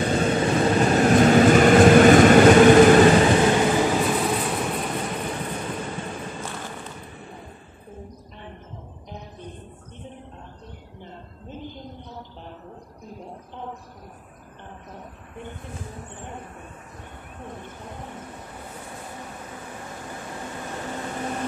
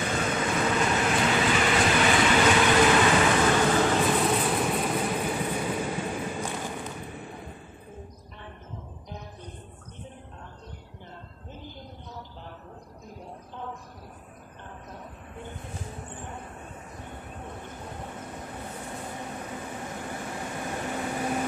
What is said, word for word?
(no speech)